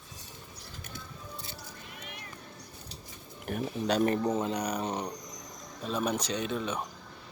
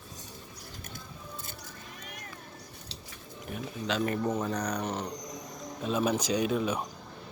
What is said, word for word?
Yan, ang daming bunga ng kalamansi, idol, oh.